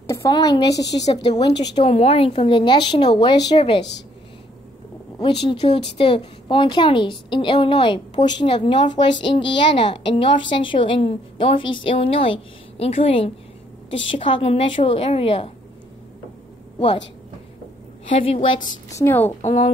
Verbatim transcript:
The following messages of the winter storm warning from the National Weather Service, which includes the following counties in Illinois, portion of northwest Indiana, and north central and northeast Illinois, including the Chicago metro area. What? Heavy wet snow along